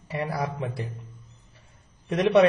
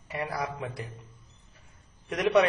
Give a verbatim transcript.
and arc method. ഇതിൽ